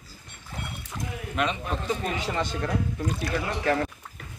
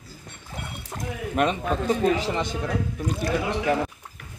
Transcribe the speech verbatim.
madam फक्त position अशी करा, तुम्ही तिकडनं कॅमेरा